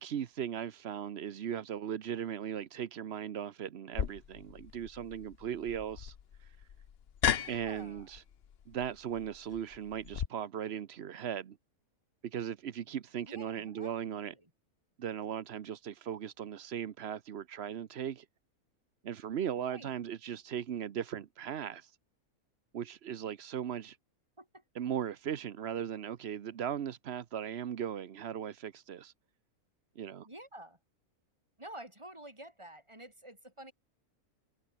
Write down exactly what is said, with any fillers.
key thing I've found is you have to legitimately, like, take your mind off it and everything, like, do something completely else. And that's when the solution might just pop right into your head. Because if, if you keep thinking on it and dwelling on it, then a lot of times you'll stay focused on the same path you were trying to take. And for me, a lot of times it's just taking a different path, which is like so much more efficient rather than, okay, the, down this path that I am going, how do I fix this? You know? Yeah. No, I totally get that. And it's it's a funny